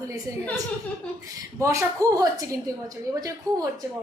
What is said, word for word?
এসে গেছে। বর্ষা খুব হচ্ছে কিন্তু এবছর এবছর খুব হচ্ছে।